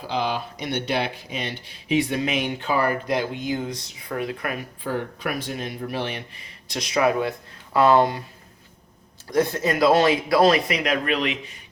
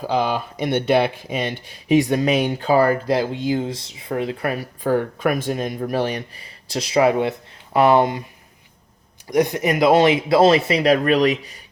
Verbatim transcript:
uh, in the deck, and he's the main card that we use for the crim for Crimson and Vermilion to stride with. Um, and the only the only thing that really